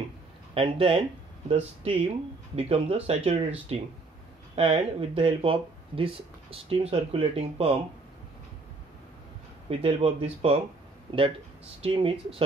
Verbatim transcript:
and then the steam becomes the saturated steam, and with the help of this steam circulating pump, with the help of this pump, that steam is